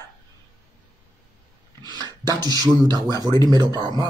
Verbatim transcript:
That to show you that we have already made up our mind.